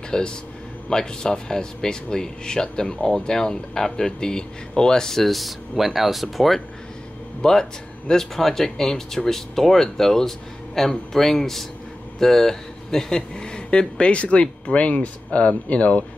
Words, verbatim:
because Microsoft has basically shut them all down after the O Ss went out of support. But this project aims to restore those and brings the it basically brings um, you know